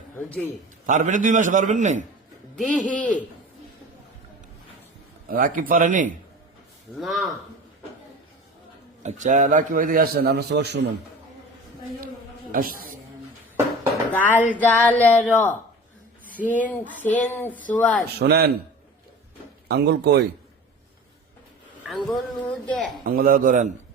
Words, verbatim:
জি পারবেন দুই মাসে পারবেন না দিহি রাকিব পারেনি না আচ্ছা রাকিব ভাই আসেন আমরা সবাই শুনুন দাল জালের সিন সিন সুয়াস শুনেন আঙ্গুল কই আঙ্গুল দে আঙ্গুল ধরেন